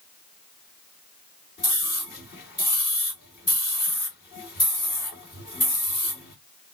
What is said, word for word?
(no speech)